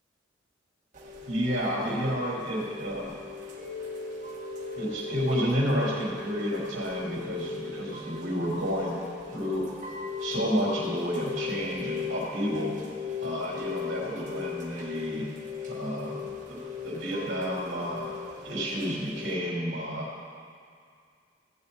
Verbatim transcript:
Yeah, you know, it, uh, it's, it was an interesting period of time because, because we were going through so much of the way of change and upheaval. Uh, you know, that was when the, uh, the, the Vietnam uh, issues became